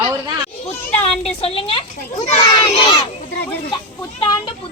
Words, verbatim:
அவர்தான் புத்தாண்டு சொல்லுங்க. புத்தாண்டு புத்தாண்டு